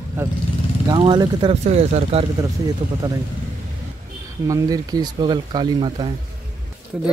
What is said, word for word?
अब गांव वालों की तरफ से या सरकार की तरफ से ये तो पता नहीं। मंदिर की इस बगल काली माता है। तो